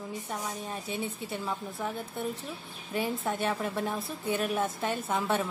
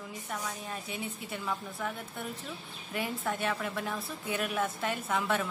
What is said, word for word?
નિશા વાણીયા જેનીસ કિચનમાં આપનું સ્વાગત કરું છું. ફ્રેન્ડ્સ, આજે આપણે બનાવશું કેરલા સ્ટાઇલ સાંભાર